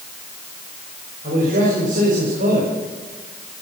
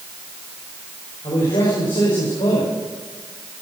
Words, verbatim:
I was dressed in Citizens Code.